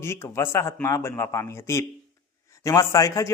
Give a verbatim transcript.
ઔદ્યોગિક વસાહતમાં બનવા પામી હતી, જેમાં સાયખા